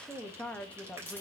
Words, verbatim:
Really charged with a